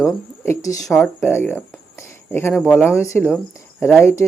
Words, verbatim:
একটি short paragraph. এখানে বলা হয়েছিল রাইট এ